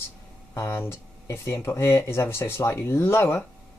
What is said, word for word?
and if the input here is ever so slightly lower,